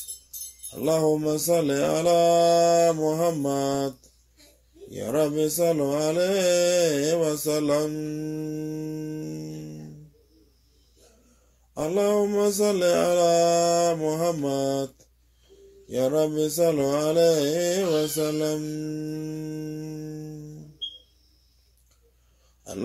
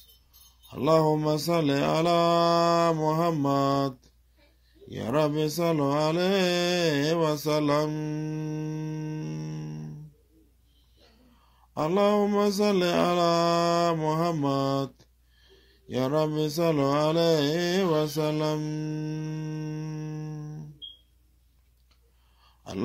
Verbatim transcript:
اللهم صل على محمد يا رب صل عليه وسلم اللهم صل على محمد يا رب صل عليه وسلم